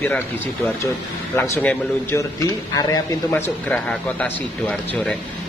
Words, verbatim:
Viral di Sidoarjo, langsungnya meluncur di area pintu masuk Geraha Kota Sidoarjo rek.